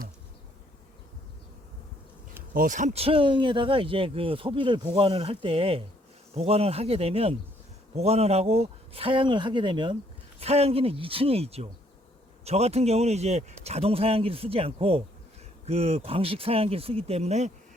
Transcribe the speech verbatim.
어, 삼 층에다가 이제 그 소비를 보관을 할 때, 보관을 하게 되면, 보관을 하고 사양을 하게 되면, 사양기는 이 층에 있죠. 저 같은 경우는 이제 자동 사양기를 쓰지 않고, 그 광식 사양기를 쓰기 때문에